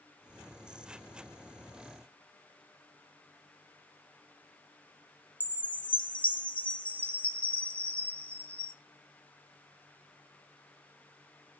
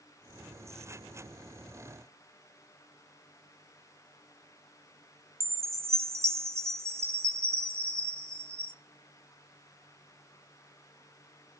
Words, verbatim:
(no speech)